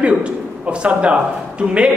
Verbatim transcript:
of Sardar to make